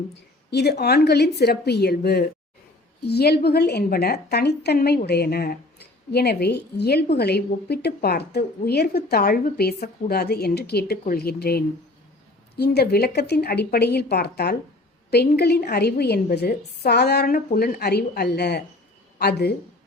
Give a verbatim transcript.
இது ஆண்களின் சிறப்பு இயல்பு. இயல்புகள் என்பன தனித்தன்மை உடையன. எனவே இயல்புகளை ஒப்பிட்டு பார்த்து உயர்வு தாழ்வு பேசக்கூடாது என்று கேட்டுக்கொள்கின்றேன். இந்த விளக்கத்தின் அடிப்படையில் பார்த்தால் பெண்களின் அறிவு என்பது சாதாரண புலன் அறிவு அல்ல. அது